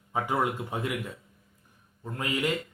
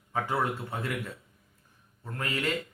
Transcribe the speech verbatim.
மற்றவர்களுக்கு பகிருங்க. உண்மையிலே